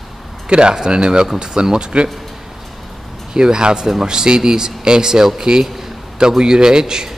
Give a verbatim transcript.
Good afternoon and welcome to Flynn Motor Group. Here we have the Mercedes S L K W Reg